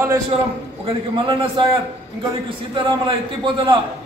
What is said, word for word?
కాళేశ్వరం, ఒక దిక్కు మల్లన్న సాగర్, ఇంకో దిక్కు సీతారాముల ఎత్తిపోతల